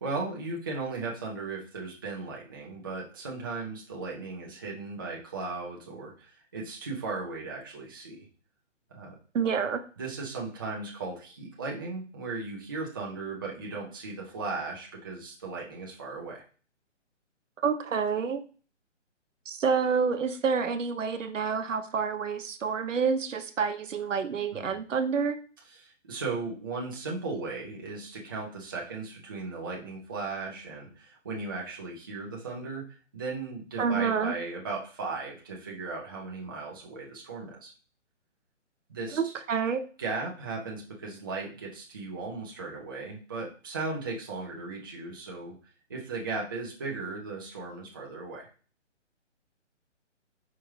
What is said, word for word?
Well, you can only have thunder if there's been lightning, but sometimes the lightning is hidden by clouds or it's too far away to actually see. Uh, Yeah. this is sometimes called heat lightning, where you hear thunder but you don't see the flash because the lightning is far away. Okay. So, is there any way to know how far away a storm is just by using lightning Mhm. and thunder? So, one simple way is to count the seconds between the lightning flash and when you actually hear the thunder, then divide by Uh-huh. about five to figure out how many miles away the storm is. This Okay. gap happens because light gets to you almost right away, but sound takes longer to reach you, so if the gap is bigger, the storm is farther away.